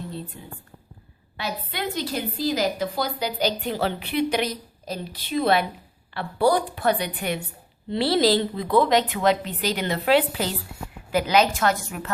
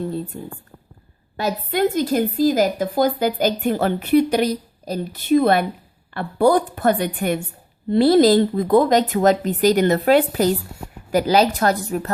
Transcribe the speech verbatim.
newtons. But since we can see that the force that's acting on Q three and Q one are both positives, meaning we go back to what we said in the first place, that like charges repel